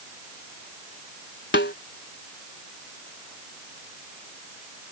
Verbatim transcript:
(no speech)